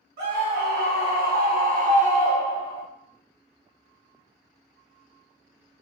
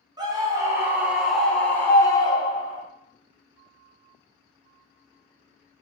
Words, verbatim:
(no speech)